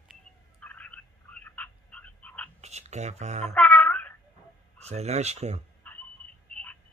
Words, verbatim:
Küçük kafa. Baba. Söyle aşkım.